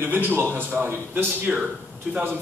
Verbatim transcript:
Individual has value. This year, two thousand